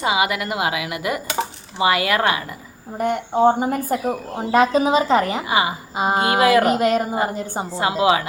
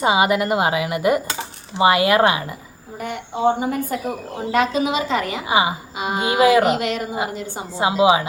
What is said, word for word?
സാധനം എന്ന് പറയുന്നത് വയറാണ്. നമ്മുടെ ഓർണമെന്റ്സ് ഒക്കെ ഉണ്ടാക്കുന്നവർക്കറിയാം. ആ ഗീ വയർ എന്ന് പറഞ്ഞൊരു സംഭവമാണ്.